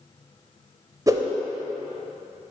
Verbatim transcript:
(no speech)